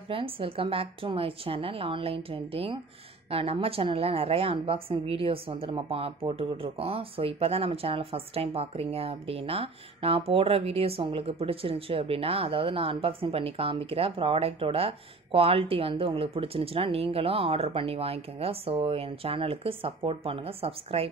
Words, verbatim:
Friends, welcome back to my channel Online Trending. நம்ம சேனல்ல நிறைய அன்பாக்சிங் வீடியோஸ் வந்து நம்ம போட்டுக்கிட்டு இருக்கோம். ஸோ இப்போ தான் நம்ம சேனலை ஃபஸ்ட் டைம் பார்க்குறீங்க அப்படின்னா நான் போடுற வீடியோஸ் உங்களுக்கு பிடிச்சிருந்துச்சு அப்படின்னா, அதாவது நான் அன்பாக்சிங் பண்ணி காமிக்கிற ப்ராடக்டோட குவாலிட்டி வந்து உங்களுக்கு பிடிச்சிருந்துச்சுன்னா நீங்களும் ஆர்டர் பண்ணி வாங்கிக்கோங்க. ஸோ என் சேனலுக்கு சப்போர்ட் பண்ணுங்கள், சப்ஸ்கிரைப்